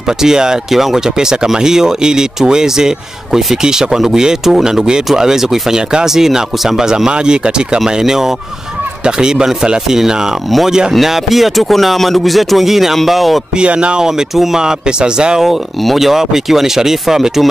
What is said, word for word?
Patia kiwango cha pesa kama hiyo ili tuweze kuifikisha kwa ndugu yetu na ndugu yetu aweze kuifanya kazi na kusambaza maji katika maeneo takriban thelathini na moja. Na pia tuko na mandugu zetu wengine ambao pia nao wametuma pesa zao, mmoja wapo ikiwa ni Sharifa ametuma